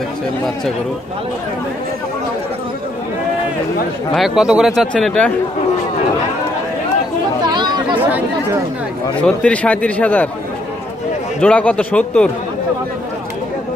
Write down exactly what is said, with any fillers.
দেখছেন বাচ্চা গরু। ভাই কত করে চাচ্ছেন এটা? ছত্রিশ সাঁত্রিশ হাজার। জোড়া কত? সত্তর।